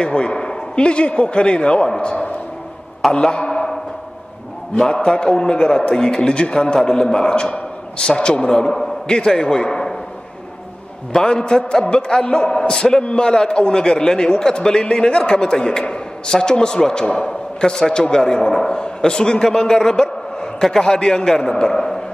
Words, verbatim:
ሆይ ልጅ እኮ ከኔ ነው አሉት አላህ ማታቀውን ነገር አትጠይቅ ልጅ ካንተ አይደለም አላቸው እሳቸው ምን አሉ ጌታዬ ሆይ ባንተ ተጠብቃለሁ ስለማላቀው ነገር ለኔ ዕውቀት በሌለኝ ነገር ከመጠየቅ እሳቸው መስሏቸው ከሳቸው ጋር ይሆነ እሱ ግን ከማን ጋር ነበር ከካሃዲያን ጋር ነበር